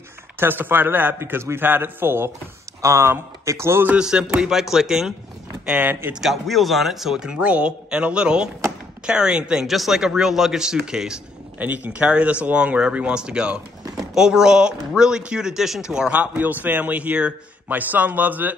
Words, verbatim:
testify to that because we've had it full. Um, it closes simply by clicking, and it's got wheels on it so it can roll, and a little carrying thing, just like a real luggage suitcase. And you can carry this along wherever he wants to go. Overall, really cute addition to our Hot Wheels family here. My son loves it.